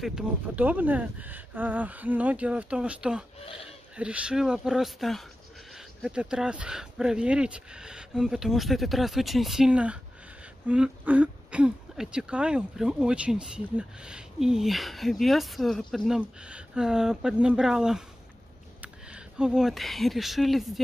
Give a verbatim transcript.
и тому подобное. Но дело в том, что решила просто этот раз проверить, потому что этот раз очень сильно оттекаю, прям очень сильно. И вес поднабрала. Вот, и решили сделать